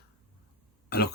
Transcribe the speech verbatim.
Alors